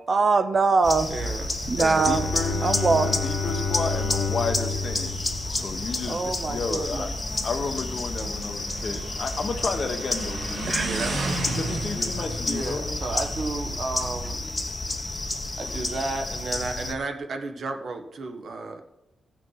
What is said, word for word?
Oh, no. And nah, deeper, I'm lost. The deeper you go and the wider thing. So you just, oh my yo, I, I remember doing that when I was a kid. I, I'm going to try that again, though. Yeah. So I do, um, I do that, and then I, and then I do, I do jump rope, too. Uh,